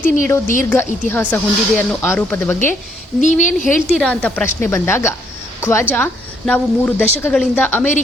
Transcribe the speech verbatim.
ನೀಡೋ ದೀರ್ಘ ಇತಿಹಾಸ ಹೊಂದಿದೆ ಅನ್ನೋ ಆರೋಪದ ಬಗ್ಗೆ ನೀವೇನು ಹೇಳ್ತೀರಾ ಅಂತ ಪ್ರಶ್ನೆ ಬಂದಾಗ ಖ್ವಾಜಾ ನಾವು ಮೂರು ದಶಕಗಳಿಂದ ಅಮೆರಿಕ